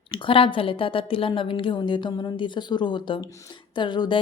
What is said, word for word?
खराब झाले तर आता तिला नवीन घेऊन देतो म्हणून तिचं सुरू होतं. तर हृदय